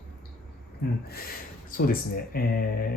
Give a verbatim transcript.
うん、そうですね、え